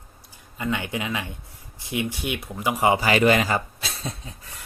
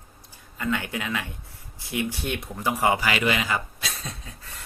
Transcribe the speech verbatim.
อันไหนเป็นอันไหนทีมที่ผมต้องขออภัยด้วยนะครับ